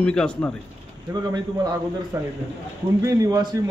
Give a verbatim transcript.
भूमिका असणार आहे। हे बघा मी तुम्हाला अगोदर सांगितलं कुणबी निवासी